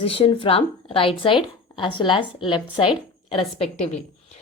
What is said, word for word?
position from right side as well as left side respectively.